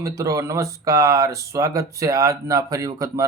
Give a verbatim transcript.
મિત્રો નમસ્કાર, સ્વાગત છે આજના ફરી વખત મારા